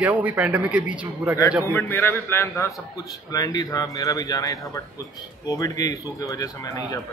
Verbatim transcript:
क्या वो भी पैंडेमिक के बीच में पूरा गया मोमेंट। मेरा भी प्लान था, सब कुछ प्लान ही था, मेरा भी जाना ही था, बट कुछ कोविड के इशू की वजह से मैं नहीं जा पाया।